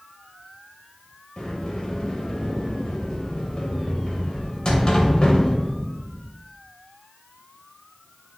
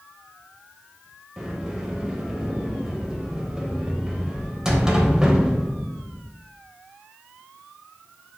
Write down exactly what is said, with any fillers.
(no speech)